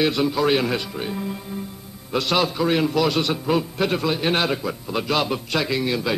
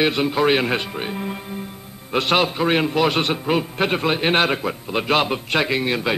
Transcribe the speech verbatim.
In Korean history, the South Korean forces had proved pitifully inadequate for the job of checking the invasion.